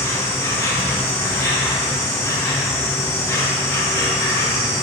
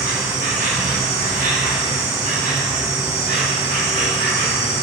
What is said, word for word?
(no speech)